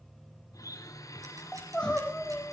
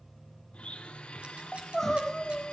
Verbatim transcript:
(no speech)